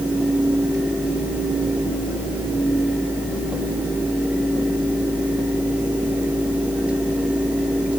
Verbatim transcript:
(no speech)